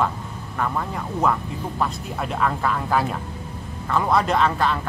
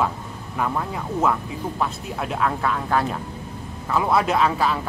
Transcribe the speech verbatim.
Namanya uang itu pasti ada angka-angkanya. Kalau ada angka-angka